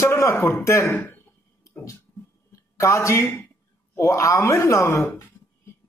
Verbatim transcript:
পরিচালনা করতেন কাজী ও আমির নামে